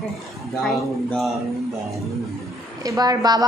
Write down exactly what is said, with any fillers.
দারুণ দারুণ দারুণ। এবার বাবা